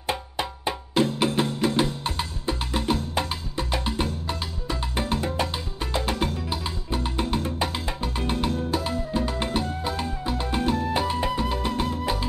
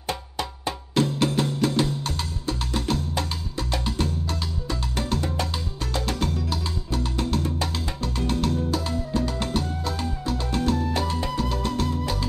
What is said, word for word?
(no speech)